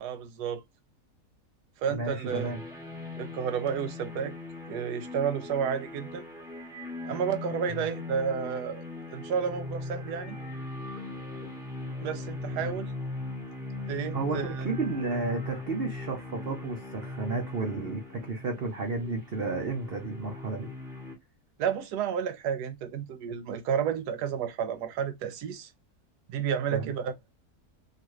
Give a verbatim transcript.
اه بالظبط. فانت ماشي ال- تمام. الكهربائي والسباك آه، يشتغلوا سوا عادي جدا. اما بقى الكهربائي ده ايه ده، ان شاء الله الموضوع سهل يعني، بس انت حاول ت- ايه هو ت- تركيب ال- تركيب الشفاطات والسخانات والتكييفات والحاجات دي بتبقى امتى المرحلة دي؟ لا بص بقى اقول لك حاجه، انت انت الكهرباء دي بتبقى كذا مرحله. مرحله تاسيس دي بيعملك ايه تمام. بقى،